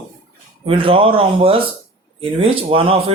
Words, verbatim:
we will draw a rhombus in which one of